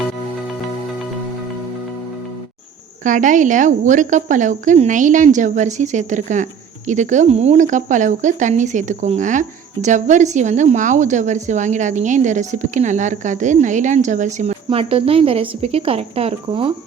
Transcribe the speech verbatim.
கடாயில் ஒரு கப் அளவுக்கு நைலான் ஜவ்வரிசி சேர்த்துருக்கேன். இதுக்கு மூணு கப் அளவுக்கு தண்ணி சேர்த்துக்கோங்க. ஜவ்வரிசி வந்து மாவு ஜவ்வரிசி வாங்கிடாதீங்க, இந்த ரெசிபிக்கு நல்லா இருக்காது. நைலான் ஜவ்வரிசி மட்டும்தான் இந்த ரெசிபிக்கு கரெக்டாக இருக்கும்.